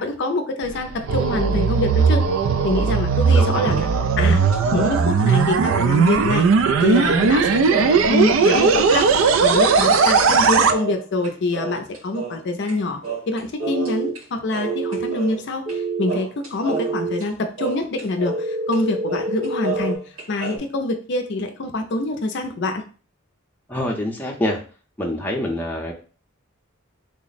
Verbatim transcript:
vẫn có một cái thời gian tập trung hoàn thành công việc nữa chứ. Mình nghĩ rằng là cứ ghi rõ là, à, bốn mươi phút này thì mình phải làm việc này, thì là mình đã sẽ công việc rồi thì, ờ, bạn sẽ có một khoảng thời gian nhỏ thì bạn check tin nhắn hoặc là đi hỏi thăm đồng nghiệp sau. Mình thấy cứ có một cái khoảng thời gian tập trung nhất định là được, công việc của bạn vẫn hoàn thành, mà những cái công việc kia thì lại không quá tốn nhiều thời gian của bạn. Ờ, chính xác nha. Mình thấy mình, à